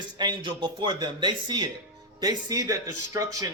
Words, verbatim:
angel before them. They see it. They see that destruction